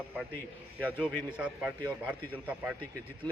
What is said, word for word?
party या जो भी निषाद पार्टी और भारतीय जनता पार्टी के जितने